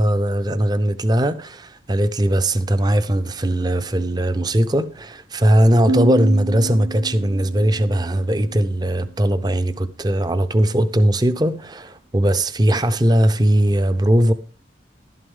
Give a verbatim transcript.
انا غنيت لها. قالت لي بس انت معايا في في ال- في الموسيقى. فانا اعتبر مم. المدرسه ما كانتش بالنسبه لي شبه بقيه الطلبه، يعني كنت على طول في اوضه الموسيقى وبس، في حفله في بروفا